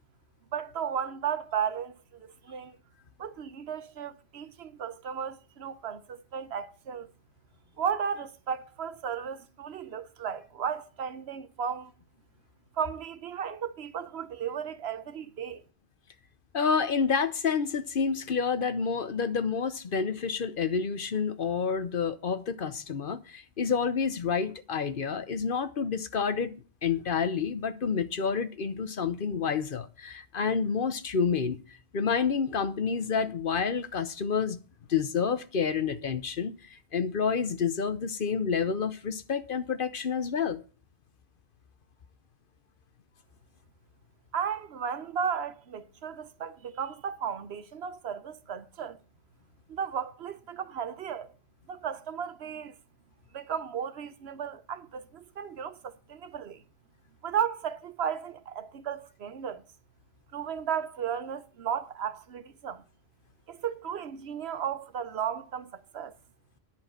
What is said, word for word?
but the one that balances listening with leadership, teaching customers through consistent actions what a respectful service truly looks like while standing firm, firmly behind the people who deliver it every day. Uh, in that sense, it seems clear that more that the most beneficial evolution or the of the customer is always right idea is not to discard it entirely, but to mature it into something wiser and most humane, reminding companies that while customers deserve care and attention, employees deserve the same level of respect and protection as well. And when the mutual respect becomes the foundation of service culture, the workplace become healthier, the customer base become more reasonable, and business can grow sustainably without sacrificing ethical standards, proving that fairness, not absolutism, is the true engineer of the long-term success.